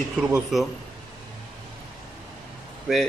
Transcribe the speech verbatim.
turbosu ve